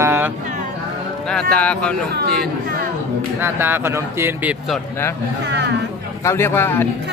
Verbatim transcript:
หน้าตาขนมจีนหน้าตาขนมจีนบีบสดนะเขาเรียกว่า